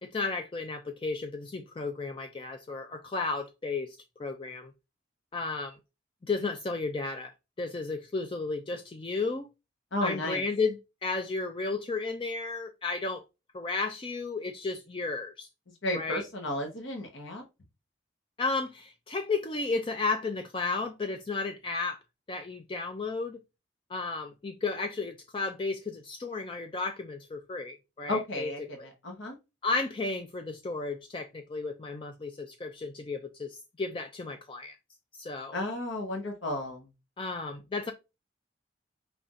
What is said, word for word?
It's not actually an application, but this new program, I guess, or, or cloud-based program, um, does not sell your data. This is exclusively just to you. Oh, I'm nice. branded as your realtor in there. I don't harass you. It's just yours. It's very right? personal. Is it an app? Um, technically, it's an app in the cloud, but it's not an app that you download. Um, you go actually, it's cloud-based because it's storing all your documents for free, right? Okay, basically. I get it. Uh-huh. I'm paying for the storage technically with my monthly subscription to be able to give that to my clients. So, oh, wonderful. Um, that's a